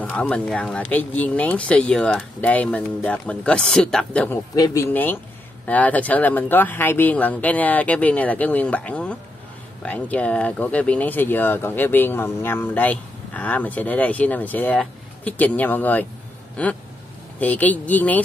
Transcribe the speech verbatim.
hỏi mình rằng là cái viên nén sơ dừa đây mình đợt mình có sưu tập được một cái viên nén. À, thật sự là mình có hai viên lần, cái cái viên này là cái nguyên bản bản của cái viên nén sơ dừa, còn cái viên mà mình ngâm đây à, mình sẽ để đây xíu nữa mình sẽ thuyết trình nha mọi người. Ừ. Thì cái viên nén